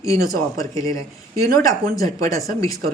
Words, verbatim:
इनोचा वापर केलेला आहे. इनो टाकून झटपट असं मिक्स करू.